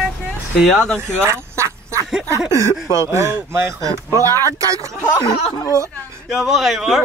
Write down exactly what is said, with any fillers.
Ja, dankjewel. Oh mijn god. Ah, kijk. Ja, wacht even hoor.